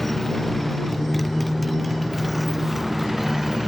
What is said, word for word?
(no speech)